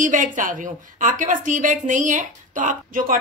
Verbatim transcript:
Tea bags डाल रही हूँ। आपके पास टी बैग्स नहीं है तो आप जो